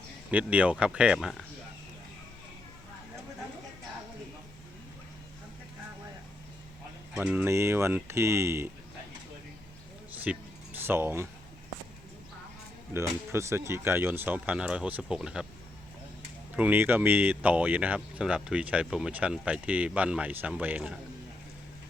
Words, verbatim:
นิดเดียวครับแคบฮะวันนี้วันที่สิบสองเดือนพฤศจิกายนสองพันห้าร้อยหกสิบหกนะครับพรุ่งนี้ก็มีต่ออีกนะครับสำหรับทวีชัยโปรโมชั่นไปที่บ้านใหม่สามแวง